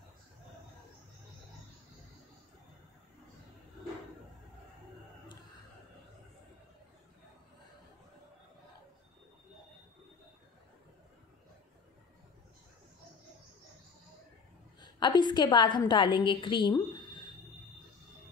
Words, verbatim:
अब इसके बाद हम डालेंगे क्रीम।